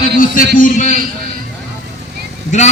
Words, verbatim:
उससे पूर्व ग्राम